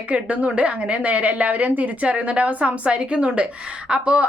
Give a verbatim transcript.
ഒക്കെ ഇടുന്നുണ്ട്. അങ്ങനെ നേരെ എല്ലാവരെയും തിരിച്ചറിയുന്നുണ്ട്, അവൻ സംസാരിക്കുന്നുണ്ട്. അപ്പോൾ